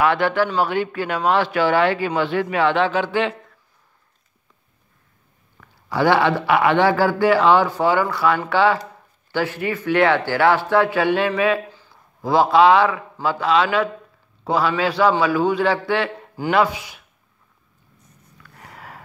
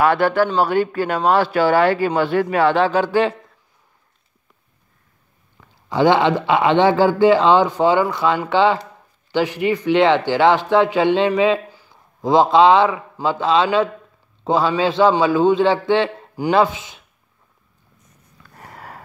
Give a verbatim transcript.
आदतन मगरिब की नमाज चौराहे की मस्जिद में अदा करते अदा अदा, अदा करते और फ़ौरन खानकाह तशरीफ़ ले आते। रास्ता चलने में वक़ार मतानत को हमेशा मलहूज़ रखते। नफ्स